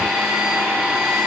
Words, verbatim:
(no speech)